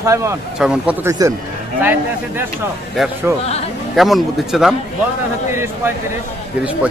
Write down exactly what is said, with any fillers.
ছয় মন ছয় মন কত চাইছেন? দেড়শো। কেমন দিচ্ছে দাম? তিরিশ পঁয়ত্রিশ।